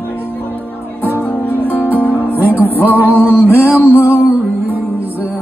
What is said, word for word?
Think of all the memories.